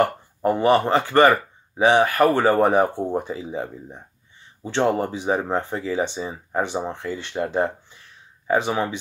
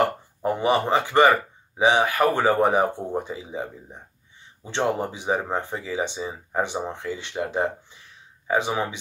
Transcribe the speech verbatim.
Allahu Ekber. La havle və la quvvətə illə billah. Uca Allah bizləri müvəffəq eyləsin. Hər zaman xeyir işlərdə. Hər zaman biz